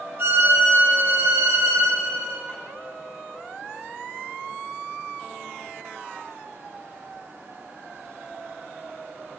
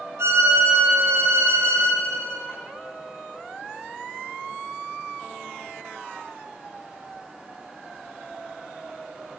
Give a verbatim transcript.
(no speech)